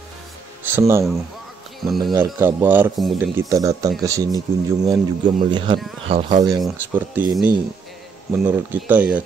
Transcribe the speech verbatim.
senang mendengar kabar, kemudian kita datang ke sini kunjungan juga melihat hal-hal yang seperti ini. Menurut kita ya